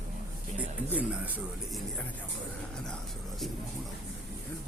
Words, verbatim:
အပြင်လာဆိုတော့လေအင်းလေးအဲ့ဒါကြောင့်အဲ့ဒါဆိုတော့စိတ်မဟုတ်တော့ဘူး